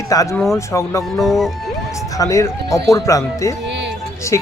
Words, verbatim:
তাজমহল সংলগ্ন স্থানের অপর প্রান্তে